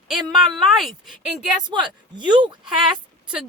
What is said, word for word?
in my life. And guess what? You have to